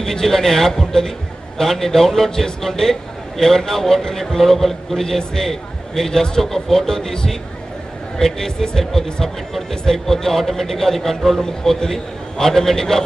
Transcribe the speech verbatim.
whistle అనే app ఉంటుంది, దాన్ని డౌన్లోడ్ చేసుకుంటే ఎవరైనా ఓటర్ని ప్రలోభాలకు గురి చేస్తే మీరు జస్ట్ ఒక ఫోటో తీసి పెట్టేస్తే సరిపోద్ది, సబ్మిట్ కొడితే సరిపోద్ది, ఆటోమేటిక్గా అది కంట్రోల్ రూమ్కి పోతుంది, ఆటోమేటిక్గా